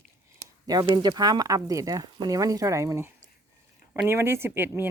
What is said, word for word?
เดี๋ยวเบนจะพามาอัปเดตนะวันนี้วันที่เท่าไหร่วันนี้วันนี้วันที่สิบเอ็ดมี